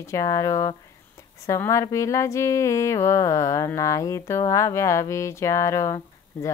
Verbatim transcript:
विचारो समर्पिला जीव नाही तो हव्या विचार